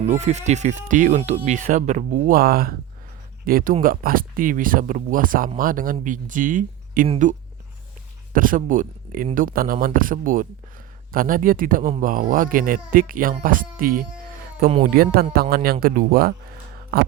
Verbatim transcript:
lima puluh lima puluh untuk bisa berbuah. Dia itu nggak pasti bisa berbuah sama dengan biji induk tersebut, induk tanaman tersebut, karena dia tidak membawa genetik yang pasti. Kemudian tantangan yang kedua,